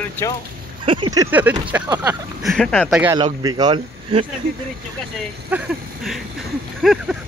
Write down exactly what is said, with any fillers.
Diretso. Diretso. Tagalog, Bicol. Mas nagdidiretso kasi.